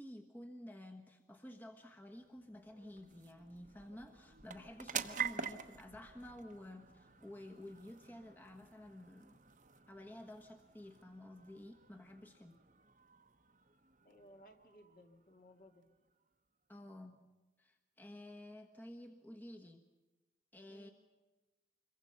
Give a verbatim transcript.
يكون ما فيهوش دوشه حواليه، يكون في مكان هادي يعني فاهمه. ما بحبش الاماكن اللي هي بتبقى زحمه و... و... والبيوت فيها تبقى مثلا حواليها دوشه كتير، فاهمه قصدي ايه؟ ما بحبش كده. ايوه معاكي جدا في الموضوع ده. اه آه، طيب قوليلي. آه،